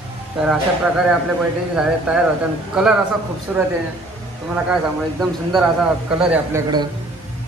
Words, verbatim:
तर अशा प्रकारे आपल्या पैठणी साड्या तयार होतात. कलर असा खूपसूरत आहे, तुम्हाला काय सांगू, एकदम सुंदर असा कलर आहे आपल्याकडं.